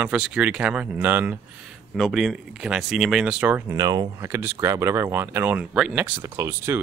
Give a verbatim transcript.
For a security camera? None. Nobody. Can I see anybody in the store? No. I could just grab whatever I want. And on right next to the clothes too.